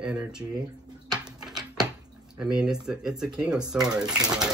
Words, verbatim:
energy. I mean, it's the it's the King of Swords, so like